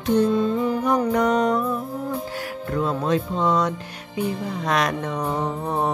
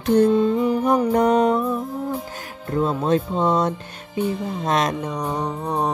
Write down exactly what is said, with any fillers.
ถึงห้องนอนรวมอวยพรวิวาห์น้อง